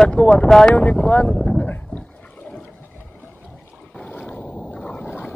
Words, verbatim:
Nagkuha tayo ni Juan.